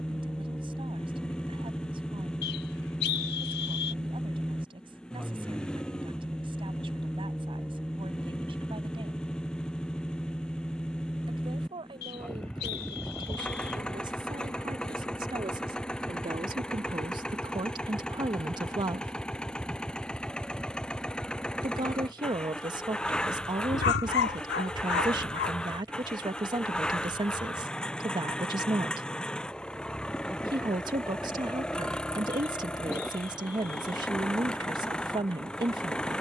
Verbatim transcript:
Little stars to make the heavens bright. This quote and the other domestics necessarily lead to the establishment of that size, or page, by the day. And therefore I know I am clear imputation of the society of recent stoicism from those who compose the court and parliament of love. The god or hero of the sculptor is always represented in the transition from that which is representable to the senses to that which is not. He holds her books to help her, and instantly it seems to him as if she removed herself from him infinitely.